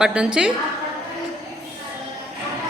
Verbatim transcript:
అప్పటి నుంచి